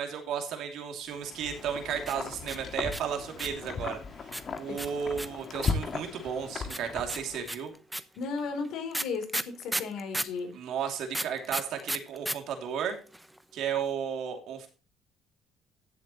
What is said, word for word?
Mas eu gosto também de uns filmes que estão em cartaz no cinema, até ia falar sobre eles agora. O... Tem uns filmes muito bons em cartaz, não sei se você viu. Não, eu não tenho visto. O que, que você tem aí de... Nossa, de cartaz tá aquele O Contador, que é o... um